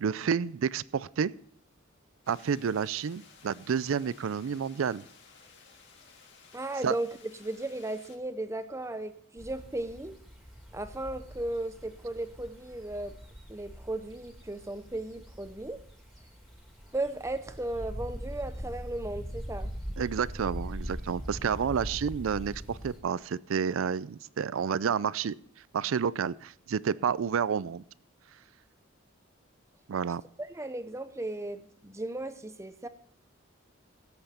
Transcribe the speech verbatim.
Le fait d'exporter a fait de la Chine la deuxième économie mondiale. Ah, Ça, donc tu veux dire il a signé des accords avec plusieurs pays afin que ces pro- les produits, euh, les produits que son pays produit peuvent être euh, vendus à travers le monde, c'est ça? exactement, exactement. Parce qu'avant, la Chine euh, n'exportait pas. C'était, euh, c'était, on va dire, un marché, marché local. Ils n'étaient pas ouverts au monde. Je Voilà. te donne un exemple et dis-moi si c'est ça.